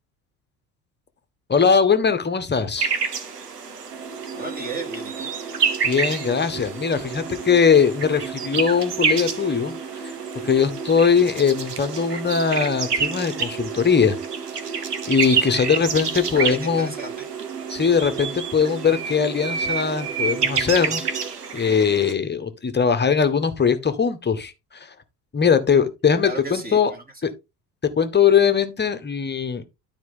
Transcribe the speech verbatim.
Hola Wilmer, ¿cómo estás? Hola Miguel, bien, ¿y tú? Bien, gracias. Mira, fíjate que me refirió un colega tuyo, porque yo estoy eh, montando una firma de consultoría y quizás de repente Vale, qué podemos, interesante. sí, de repente podemos ver qué alianzas podemos hacer eh, o- y trabajar en algunos proyectos juntos. Mira, te, déjame, Claro te que sí, cuento, claro que sí. te, te cuento brevemente